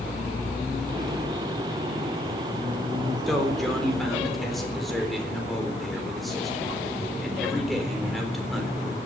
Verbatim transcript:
So Johnny found the test deserted in a boat there with his sister, and every day he went out to hunt.